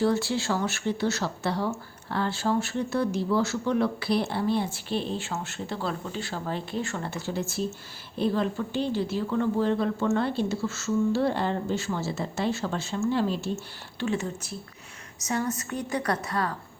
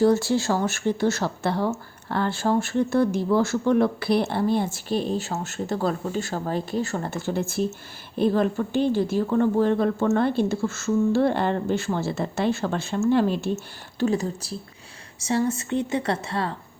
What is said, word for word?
চলছে সংস্কৃত সপ্তাহ, আর সংস্কৃত দিবস উপলক্ষে আমি আজকে এই সংস্কৃত গল্পটি সবাইকে শোনাতে চলেছি। এই গল্পটি যদিও কোনো বইয়ের গল্প নয়, কিন্তু খুব সুন্দর আর বেশ মজাদার, তাই সবার সামনে আমি এটি তুলে ধরছি। সংস্কৃত কথা।